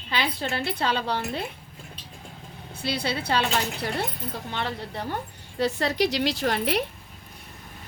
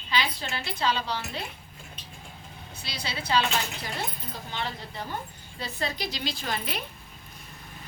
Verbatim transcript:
Hands చూడండి చాలా బాగుంది, స్లీవ్స్ అయితే చాలా బాగా ఇచ్చాడు. ఇంకొక మోడల్ చూద్దాము. ఇది వచ్చేసరికి జిమ్మిచూ అండి.